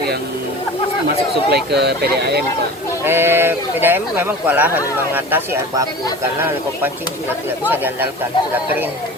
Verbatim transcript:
yang masuk suplai ke P D A M, Pak? Eh, P D A M memang kewalahan mengatasi air baku karena lekuk pancing sudah tidak bisa diandalkan, sudah kering.